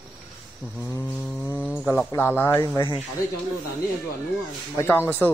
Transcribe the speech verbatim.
cái lọc đào lại mày ở đây trong đồ tàn đi rồi nó phải con cái su